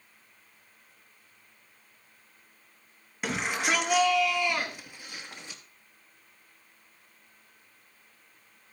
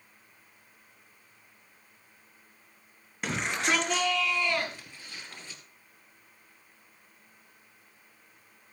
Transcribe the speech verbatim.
(no speech)